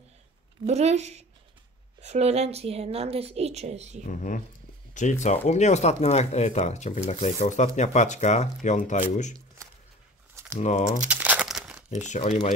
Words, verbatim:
Bruges, Florencji Hernandez i Chelsea. Mhm. Czyli co? U mnie ostatnia, e, ta, chciałem powiedzieć naklejka, ostatnia paczka, piąta już. No, jeszcze Oli ma